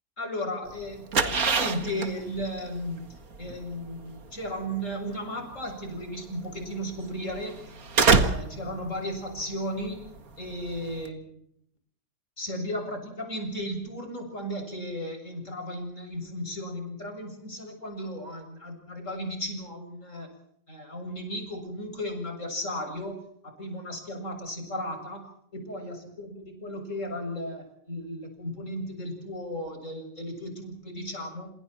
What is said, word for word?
Allora, eh, praticamente il, ehm, c'era un- una mappa che dovevi un pochettino scoprire, eh, c'erano varie fazioni e serviva praticamente il turno quando è che entrava in, in funzione. Entrava in funzione quando a- a- arrivavi vicino a un, eh, a un nemico o comunque un avversario, apriva una schermata separata e poi a secondo di quello che era il, il componente del tuo, del- delle tue truppe, diciamo,